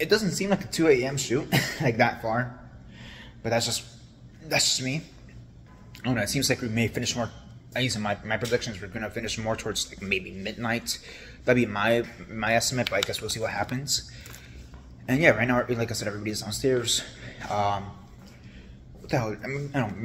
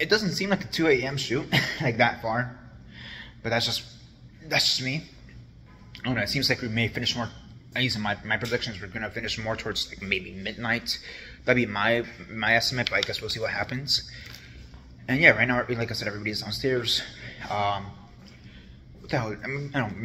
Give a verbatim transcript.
It doesn't seem like a two A M shoot, like that far, but that's just, that's just me. I don't know, it seems like we may finish more, at least in my, my predictions, we're going to finish more towards like maybe midnight. That'd be my my estimate, but I guess we'll see what happens. And yeah, right now, like I said, everybody's downstairs. Um, what the hell, I mean, I don't know.